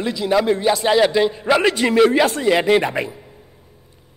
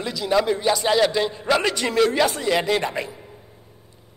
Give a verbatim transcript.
religion na me wiase aye den religion me wiase ye den da ben